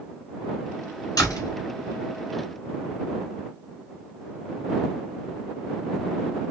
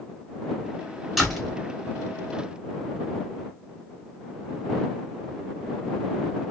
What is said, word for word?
(no speech)